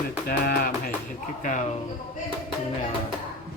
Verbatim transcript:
จ้าให้เห็ดคือเก่าคุณแม่